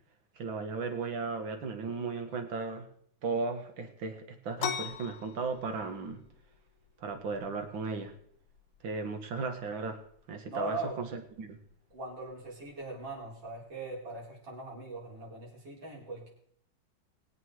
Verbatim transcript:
que la vaya a ver, voy a, voy a tener en- muy en cuenta todas este, estas historias que me has contado para, mm, para poder hablar con ella. Te, muchas gracias, de verdad. No, Necesitaba esos no, consejos. cuando lo necesites, hermano, sabes que para eso están los amigos, en lo que necesites, en cualquier